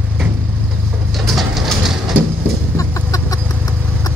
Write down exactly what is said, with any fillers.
(no speech)